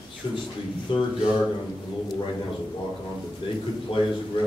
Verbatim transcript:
since the third guard on the local right now is a walk-on, that they could play as aggressive.